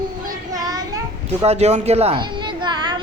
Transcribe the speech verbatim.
तू काय जेवण केला?